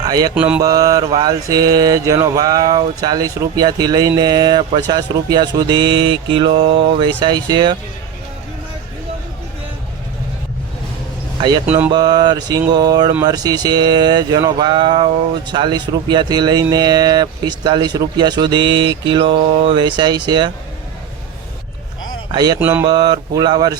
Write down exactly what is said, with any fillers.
આ એક નંબર વાલ છે જેનો ભાવ ચાલીસ રૂપિયાથી લઈને પચાસ રૂપિયા સુધી કિલો વેચાય છે। આ એક નંબર સિંગોડ મરસી છે જેનો ભાવ ચાલીસ રૂપિયાથી લઈને પિસ્તાલીસ રૂપિયા સુધી કિલો વેચાય છે। આ એક નંબર ફુલાવર